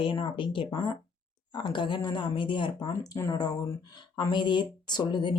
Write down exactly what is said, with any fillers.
ஏன்னா அப்படின்னு கேட்பான். ககன் வந்து அமைதியாக இருப்பான். உன்னோட அமைதியே சொல்லுது, நீ